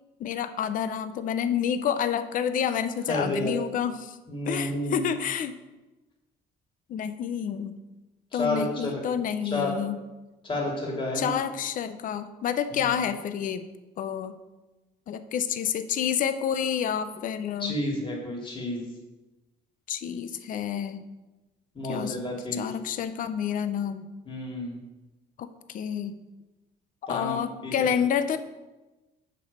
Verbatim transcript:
मेरा आधा नाम तो मैंने नी को अलग कर दिया, मैंने सोचा अग्नि अरे होगा। नहीं। नहीं। तो चार नहीं अक्षर। तो चार नहीं। चार अक्षर का है। चार अक्षर का। मतलब क्या हम्म, है फिर ये? अ, मतलब किस चीज से, चीज है कोई या फिर अ, चीज है, कोई चीज। चीज है? क्या हो मोजरेला सकता है? चीज। चार अक्षर का मेरा नाम। हम्म। ओके। पानी पी के। कैलेंडर तो